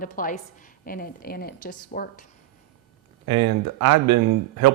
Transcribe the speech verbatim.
to place, and it and it just worked. And I'd been helping